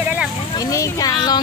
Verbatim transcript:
Ini Kak Long